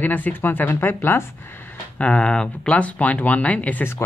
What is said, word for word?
এখানে six point seven five plus plus point one nine S square